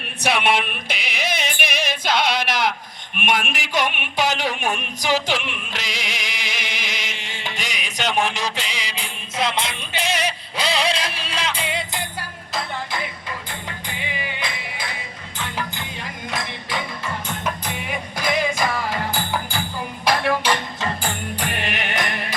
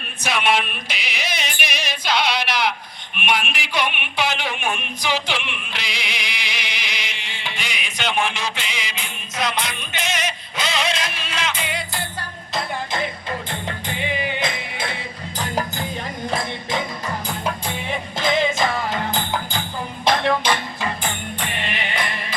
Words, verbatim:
పంచమంటే దేశాన మంది కొంపలు ముంచుతుండ్రే దేశమును ప్రేమించమంటే ఓరన్న దేశ సంపద ఎక్కుతుంటే మంచి అంగని పెంచమంటే దేశాన మంది కొంపలు ముంచుతుండ్రే